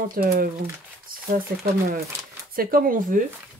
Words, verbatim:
Euh, bon, ça c'est comme, euh, c'est comme on veut.